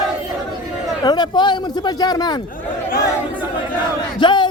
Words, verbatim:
എവിടെ പോയ municipal chairman? ജയ്